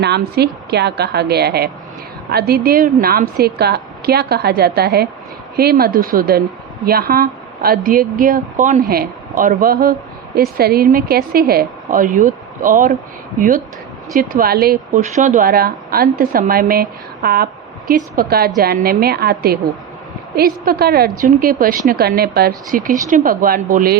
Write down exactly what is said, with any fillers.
नाम से क्या कहा गया है? अधिदेव नाम से का, क्या कहा जाता है? हे मधुसूदन, यहाँ अध्यज्ञ कौन है और वह इस शरीर में कैसे है? और युद्ध और युद्ध चित्त वाले पुरुषों द्वारा अंत समय में आप किस प्रकार जानने में आते हो? इस प्रकार अर्जुन के प्रश्न करने पर श्री कृष्ण भगवान बोले,